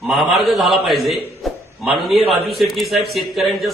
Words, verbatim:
महामार्ग झाला पाहिजे. माननीय राजू शेट्टी साहेब शेतकऱ्यांच्या